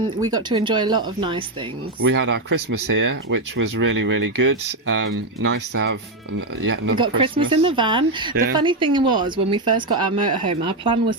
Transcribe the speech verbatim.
We got to enjoy a lot of nice things. We had our Christmas here, which was really, really good. Um, nice to have yet another We got Christmas, Christmas in the van. Yeah. The funny thing was, when we first got our motorhome, our plan was